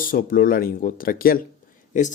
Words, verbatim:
soplo laringotraqueal. Este